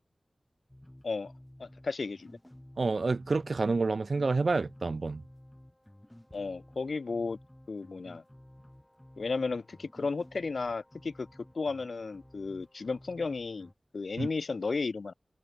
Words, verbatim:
어, 아, 다시 얘기해 줄래? 어, 아, 그렇게 가는 걸로 한번 생각을 해봐야겠다, 한번. 어, 거기 뭐, 그 뭐냐. 왜냐면은 특히 그런 호텔이나 특히 그 교토 가면은 그 주변 풍경이 그 음, 애니메이션 너의 이름은